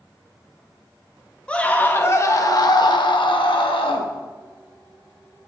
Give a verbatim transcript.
(no speech)